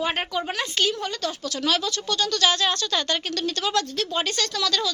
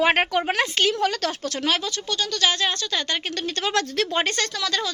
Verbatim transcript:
Order করবে না, slim হলে দশ বছর নয় বছর পর্যন্ত যারা যারা আসো তারা তারা কিন্তু নিতে পারবা। যদি বডি সাইজ তোমাদের